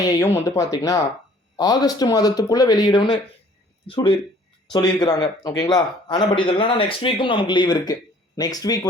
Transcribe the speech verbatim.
வந்து பார்த்தீங்கன்னா ஆகஸ்ட் மாதத்துக்குள்ளே வெளியிடும்னு சொல்லி சொல்லியிருக்கிறாங்க. ஓகேங்களா? ஆனால் பட் இதெல்லாம் நெக்ஸ்ட் வீக்கும் நமக்கு லீவ் இருக்குது. Next week